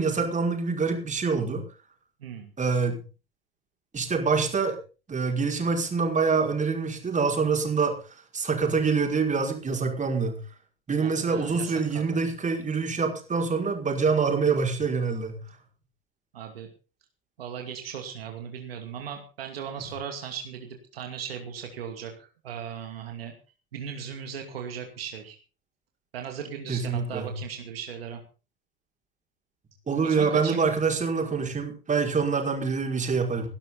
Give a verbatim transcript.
yasaklandı gibi garip bir şey oldu. Hımm. Eee, işte başta, eee, gelişim açısından bayağı önerilmişti. Daha sonrasında sakata geliyor diye birazcık yasaklandı. Benim mesela Ha, uzun süreli yirmi yasaklandı. dakika yürüyüş yaptıktan sonra bacağım ağrımaya başlıyor genelde. Abi vallahi geçmiş olsun ya, bunu bilmiyordum ama bence bana sorarsan şimdi gidip bir tane şey bulsak iyi olacak. Eee, hani gündüzümüze koyacak bir şey. Ben hazır gündüzken hatta Kesinlikle. bakayım şimdi bir şeylere. O Olur zaman ya, ben de bu kaçayım. arkadaşlarımla konuşayım. Belki onlardan biri bir şey yapar.